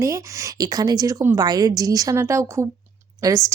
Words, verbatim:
এখানে যেরকম বাইরের জিনিস আনাটাও খুব